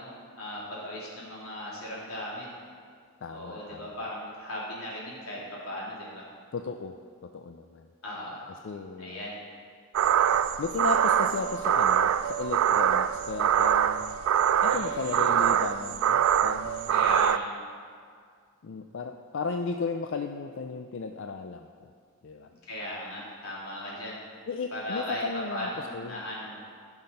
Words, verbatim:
ah, pag-ayos ng mga sirang gamit. Oo, Tama, 'di ba tama. parang hobby na rin 'yun kahit papaano, 'di ba? Totoo, totoo naman. Oo, Kasi ayan. may tinapos kasi ako sa ano, sa electronics kaya parang ano na talaga yung libangan ko. Parang, Kaya nga. hmm, parang, parang hindi ko rin makalimutan yung pinag-aralan ko. Di ba? Kaya nga, tama ka diyan. Eh, eh, Para may kahit katanungan ako papaano sa'yo. na ano